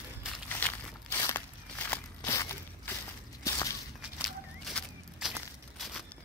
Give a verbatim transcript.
(no speech)